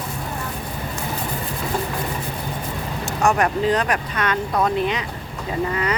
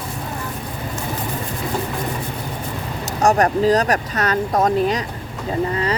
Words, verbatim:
เอาแบบเนื้อแบบทานตอนนี้เดี๋ยวนะ